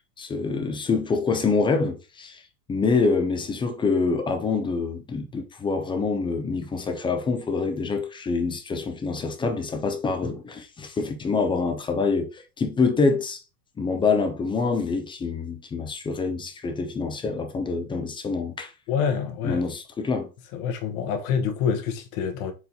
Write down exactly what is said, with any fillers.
ce, ce pourquoi c'est mon rêve. Mais, euh, mais c'est sûr que avant de, de, de pouvoir vraiment me- m'y consacrer à fond, il faudrait déjà que j'ai une situation financière stable et ça passe par, euh, il faut effectivement avoir un travail qui peut-être m'emballe un peu moins, mais qui, m- qui m'assurerait une sécurité financière afin de- d'investir dans, Ouais, dans, ouais, dans ce truc-là. c'est vrai, je comprends. Après, du coup, est-ce que si t'es, t'en-